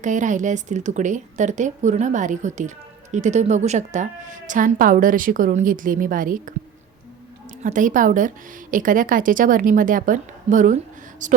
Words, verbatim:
काही राहिले असतील तुकडे तर ते पूर्ण बारीक होतील. इथे तुम्ही बघू शकता छान पावडर अशी करून घेतली मी बारीक. आता ही पावडर एखाद्या काचेच्या बरणीमध्ये आपण भरून